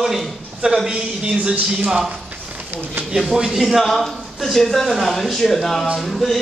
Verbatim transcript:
问你，这个 V 一定是七吗？不一定，也不一定啊。这前三个哪能选啊？你这些。